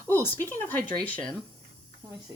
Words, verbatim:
Oh, speaking of hydration, let me see.